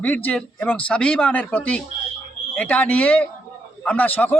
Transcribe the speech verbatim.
বীর্যের এবং স্বাভিমানের প্রতীক। এটা নিয়ে আমরা সকল